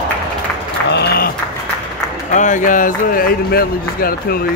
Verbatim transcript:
Uh, all right, guys. Aiden Medley just got a penalty.